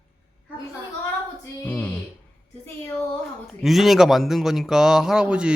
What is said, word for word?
유진이가 할아버지 음. 드세요 하고 드릴까? 유진이가 만든 거니까 할아버지